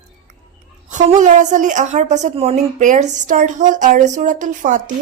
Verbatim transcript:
সমূহ ল'ৰা ছোৱালী অহাৰ পাছত মৰ্ণিং প্ৰেয়াৰ ষ্টাৰ্ট হ'ল আৰু সূৰাতুল ফাতিহা